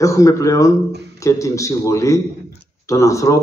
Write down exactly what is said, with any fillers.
Έχουμε πλέον και την συμβολή των ανθρώπων